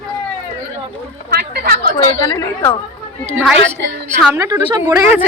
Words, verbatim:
এখানে নেই তো ভাই, সামনে টোটো সব পড়ে গেছে।